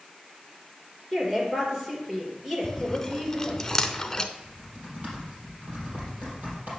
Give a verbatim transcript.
Here, they brought the soup for you. Eat it. It looks beautiful.